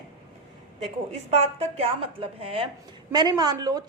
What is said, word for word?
देखो इस बात का क्या मतलब है, मैंने मान लो